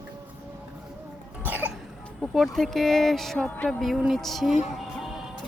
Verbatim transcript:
উপর থেকে সবটা ভিউ নিচ্ছি।